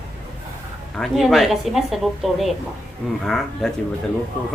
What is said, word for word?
หาจีบไว้ก็สิมาสรุปตัวเลขบ่อืมหาเดี๋ยวจิมาสรุป